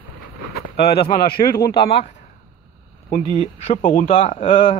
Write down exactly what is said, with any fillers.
äh, dass man das Schild runter macht und die Schippe runter